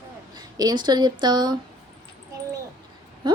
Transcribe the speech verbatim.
ఏం స్టోరీ చెప్తావు?